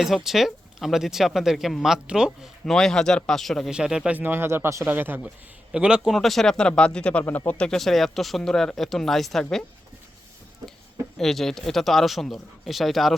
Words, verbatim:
Price হচ্ছে আমরা দিচ্ছি আপনাদেরকে মাত্র নয় হাজার পাঁচশো টাকা। শাড়িটার প্রাইস নয় হাজার পাঁচশো টাকায় থাকবে। এগুলো কোনোটা শাড়ি আপনারা বাদ দিতে পারবেন না, প্রত্যেকটা শাড়ি এত সুন্দর আর এত নাইস থাকবে। এই যে এটা তো আরও সুন্দর, এই শাড়িটা আরও